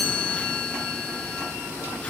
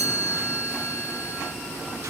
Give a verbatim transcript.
(no speech)